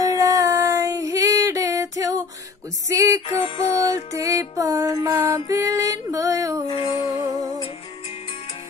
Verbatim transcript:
हिँडेथ्यौ खुसीको पल त्यही पलमा विलीन भयो।